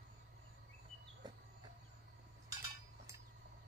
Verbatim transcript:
(no speech)